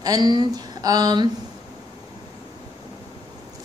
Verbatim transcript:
And um,